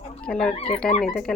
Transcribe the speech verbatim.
ಕೆಲವು ಕೇಟನ್ ಇದೆ.